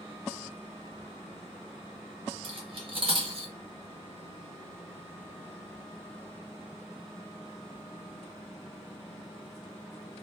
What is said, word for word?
(no speech)